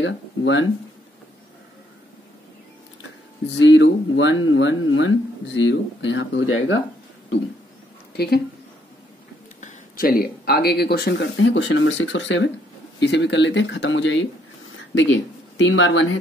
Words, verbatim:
One zero one one one zero, यहाँ पे हो जाएगा टू। ठीक है, चलिए आगे के क्वेश्चन करते हैं। क्वेश्चन नंबर सिक्स और सेवन, इसे भी कर लेते हैं, खत्म हो जाइए। देखिए तीन बार वन है